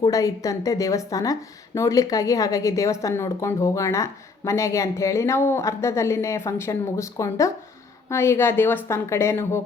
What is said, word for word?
ಕೂಡ ಇತ್ತಂತೆ ದೇವಸ್ಥಾನ ನೋಡಲಿಕ್ಕಾಗಿ. ಹಾಗಾಗಿ ದೇವಸ್ಥಾನ ನೋಡ್ಕೊಂಡು ಹೋಗೋಣ ಮನೆಗೆ ಅಂಥೇಳಿ ನಾವು ಅರ್ಧದಲ್ಲಿನೇ ಫಂಕ್ಷನ್ ಮುಗಿಸ್ಕೊಂಡು ಈಗ ದೇವಸ್ಥಾನ ಕಡೆನೂ ಹೋಗಿ